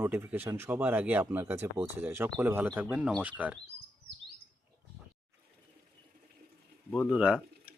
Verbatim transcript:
Notification সবার আগে আপনার কাছে পৌঁছে যায়। সকলে ভালো থাকবেন, নমস্কার। বন্ধুরা,